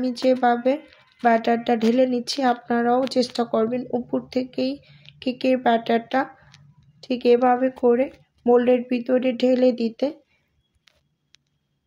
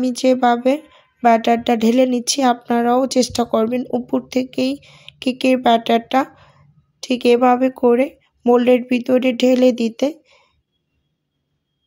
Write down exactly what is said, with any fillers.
আমি যেভাবে ব্যাটারটা ঢেলে নিচ্ছি আপনারাও চেষ্টা করবেন উপর থেকেই কেকের ব্যাটারটা ঠিক এভাবে করে মোল্ডের ভিতরে ঢেলে দিতে।